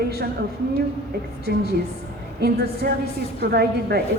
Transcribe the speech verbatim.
of new exchanges in the services provided by